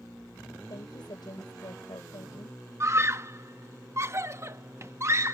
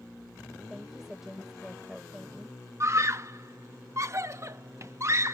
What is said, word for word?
Thank you, James, for